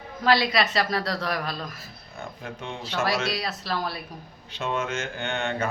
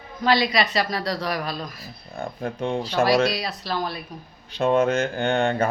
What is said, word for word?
মালিক রাখছে আপনাদের দোয়া ভালো। আপনি তো সবাইকে আসসালামু আলাইকুম সবারে